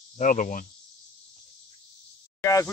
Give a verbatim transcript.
Another one. Guys,